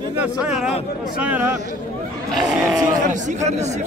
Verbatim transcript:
应该三眼了，三眼了。